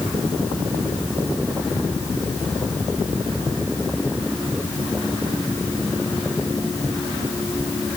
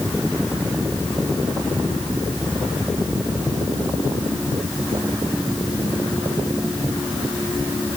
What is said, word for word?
(no speech)